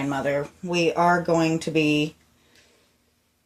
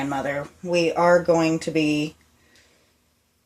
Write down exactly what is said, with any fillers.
Mother. We are going to be